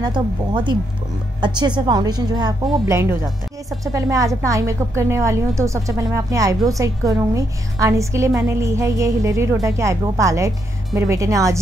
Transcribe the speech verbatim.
ना तो बहुत ही अच्छे से फाउंडेशन जो है आपको वो ब्लेंड हो जाता है। सबसे पहले मैं आज अपना आई मेकअप करने वाली हूँ, तो सबसे पहले मैं अपने आईब्रो सेट करूँगी। एंड इसके लिए मैंने ली है ये हिलेरी रोडा की आईब्रो पैलेट, मेरे बेटे ने आज